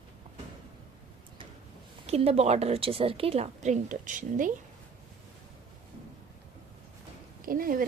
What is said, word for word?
కింద బార్డర్ వచ్చేసరికి ఇలా ప్రింట్ వచ్చింది. ఓకేనా.